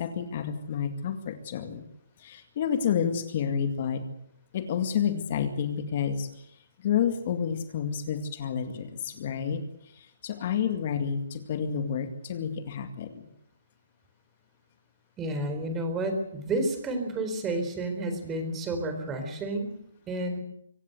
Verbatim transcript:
stepping out of my comfort zone. You know, it's a little scary, but it also exciting because growth always comes with challenges, right? So I am ready to put in the work to make it happen. Yeah, you know what? This conversation has been so refreshing. And